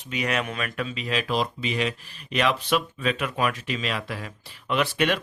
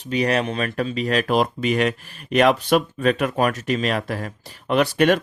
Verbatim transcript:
भी है, मोमेंटम भी है, टॉर्क भी है, ये आप सब वेक्टर क्वांटिटी में आता है। अगर स्केलर